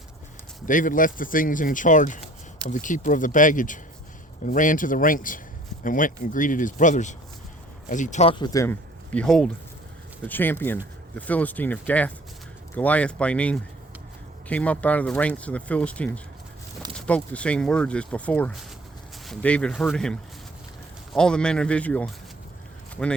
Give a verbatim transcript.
David left the things in charge of the keeper of the baggage and ran to the ranks and went and greeted his brothers. As he talked with them, behold, the champion, the Philistine of Gath, Goliath by name, came up out of the ranks of the Philistines and spoke the same words as before. And David heard him. All the men of Israel, when they